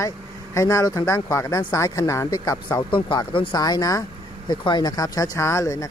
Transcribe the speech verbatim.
ให้หน้ารถทางด้านขวากับด้านซ้ายขนานไปกับเสาต้นขวากับต้นซ้ายนะค่อยๆนะครับช้าๆเลยนะ